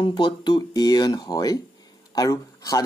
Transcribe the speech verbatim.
সম্পদটো N হয় আৰু